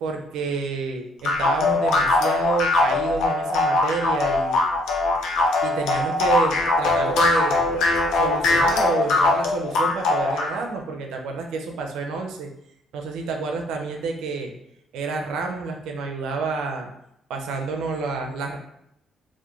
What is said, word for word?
porque estábamos demasiado caídos en esa materia y, y teníamos que tratar de solucionar o buscar la solución para poder ganarnos, porque te acuerdas que eso pasó en once. No sé si te acuerdas también de que era Ram las que nos ayudaba pasándonos la, la,